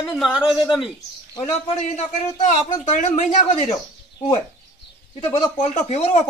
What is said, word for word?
તમે મારો છો તમે ઓલો પણ એ ન કર્યું તો આપણે ત્રણ મહિના કો દઈ રહ્યો ઓય એ તો બધો પલટો ફેવરવો